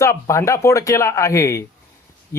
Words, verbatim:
चा भांडाफोड केला आहे।